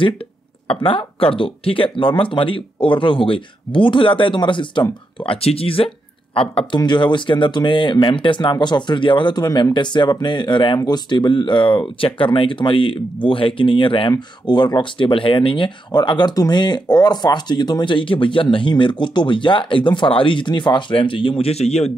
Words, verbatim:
Exit अपना कर दो, ठीक है, नॉर्मल तुम्हारी ओवरफ्लो हो गई, बूट हो जाता है तुम्हारा सिस्टम, तो अच्छी चीज़ है। अब अब तुम जो है वो इसके अंदर तुम्हें मेमटेस्ट नाम का सॉफ्टवेयर दिया हुआ था, तुम्हें मेमटेस्ट से अब अपने रैम को स्टेबल चेक करना है कि तुम्हारी वो है कि नहीं है, रैम ओवरक्लॉक स्टेबल है या नहीं है। और अगर तुम्हें और फास्ट चाहिए, तुम्हें चाहिए कि भैया नहीं मेरे को तो भैया एकदम फरारी जितनी फास्ट रैम चाहिए, मुझे चाहिए